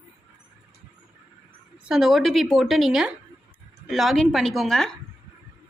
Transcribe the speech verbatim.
So அந்த OTP போட்டு நீங்கள் லாகின் பண்ணிக்கோங்க.